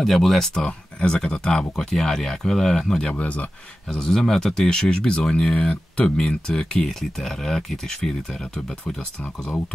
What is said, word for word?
Nagyjából ezt a, ezeket a távokat járják vele, nagyjából ez, a, ez az üzemeltetés, és bizony több mint két literrel, két és fél literrel többet fogyasztanak az autó.